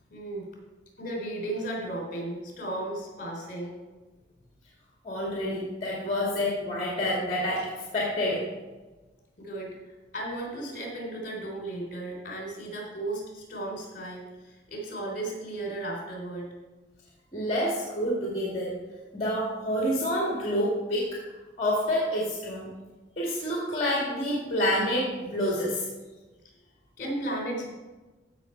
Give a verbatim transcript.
Mm. The readings are dropping, storms passing. Already, that was a quieter that I expected. Good. I want to step into the dome later and see the post storm sky. It's always clearer afterward. Let's go together. The horizon glow peak after a storm. It's look like the planet blows. Can planets